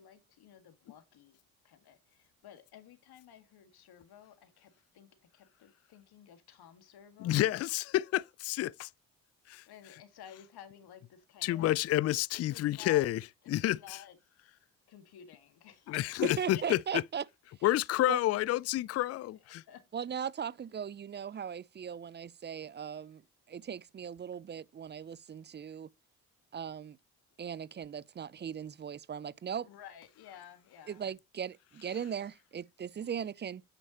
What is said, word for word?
liked, you know, the blocky kind of. But every time I heard Servo, I kept think I kept thinking of Tom Servo. Yes, yes. And, and so I was having like this kind too of too much M S T three K. This is not computing. Where's Crow? I don't see Crow. Well, now Takago, you know how I feel when I say um, it takes me a little bit when I listen to um, Anakin. That's not Hayden's voice. Where I'm like, nope. Right. Yeah. Yeah. It, like get get in there. It. This is Anakin.